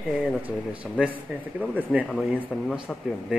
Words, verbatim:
えー、ナチュラルベーションです。えー、先ほどもですね、あのインスタ見ましたっていうので、